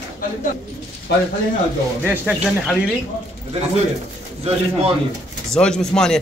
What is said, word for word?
ليش تكذبني حبيبي؟ زوج بثمانية زوج بثمانية